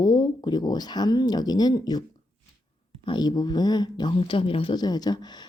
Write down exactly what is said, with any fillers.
오, 그리고 삼, 여기는 육. 아, 이 부분을 영 점이라고 써줘야죠.